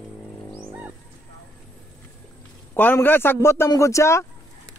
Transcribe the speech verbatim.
Kuan mga sagbot na mong gud siya.